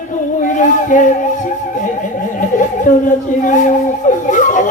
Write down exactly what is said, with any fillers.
이렇게 쉽게 떠나지 마요.